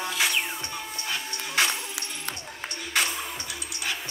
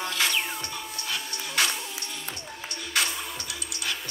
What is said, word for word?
(no speech)